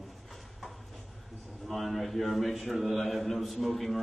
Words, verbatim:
This is mine right here. Make sure that I have no smoking